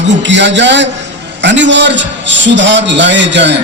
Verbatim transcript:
किया जाए, अनिवार्य सुधार लाए जाएं।